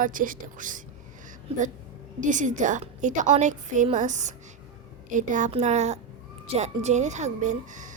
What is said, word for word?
চেষ্টা করছি, but this is the, এটা অনেক ফেমাস, এটা আপনারা জেনে থাকবেন।